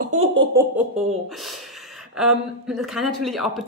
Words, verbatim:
Oh, ähm, das kann natürlich auch